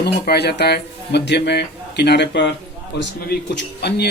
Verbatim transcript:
दोनों में पाया जाता है, मध्य में, किनारे पर, और इसमें भी कुछ अन्य